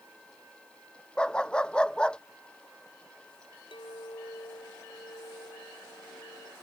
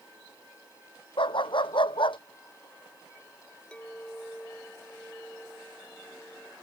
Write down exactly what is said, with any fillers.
(no speech)